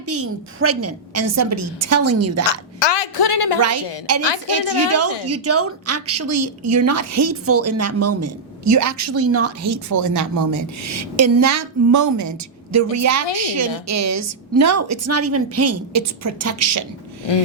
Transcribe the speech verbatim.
being pregnant and somebody telling you that. I, I couldn't imagine. Right? And it's, I couldn't it's, imagine. you don't you don't actually you're not hateful in that moment. You're actually not hateful in that moment. In that moment, the it's reaction pain. is no, it's not even pain. It's protection.